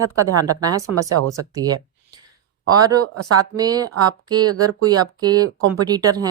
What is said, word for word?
सेहत का ध्यान रखना है, समस्या हो सकती है। और साथ में आपके अगर कोई आपके कॉम्पिटिटर हैं